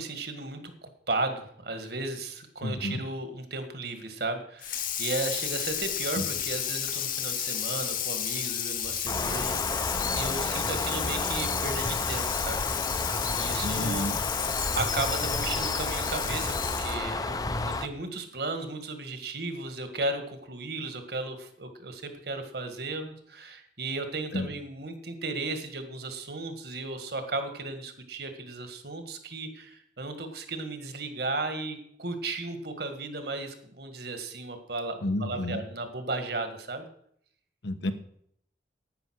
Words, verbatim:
sentido muito culpado, às vezes, quando eu Uhum. tiro um tempo livre, sabe. E é chega a ser até pior, porque às vezes eu tô no final de semana com amigos, bebendo uma cerveja, e eu sinto aquilo meio que perda de tempo, sabe. E isso Uhum. acaba também mexendo com a minha cabeça, porque eu tenho muitos planos, muitos objetivos, eu quero concluí-los, eu quero eu eu sempre quero fazê-los, e eu tenho também Sim. muito interesse de alguns assuntos, e eu só acabo querendo discutir aqueles assuntos que eu não tô conseguindo me desligar e curtir um pouco a vida mais, vamos dizer assim, uma pala um Uhum. palavreado, na bobajada, sabe? Enten